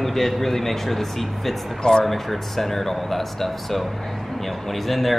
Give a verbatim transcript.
We did really make sure the seat fits the car, make sure it's centered, all that stuff. So, you know, when he's in there,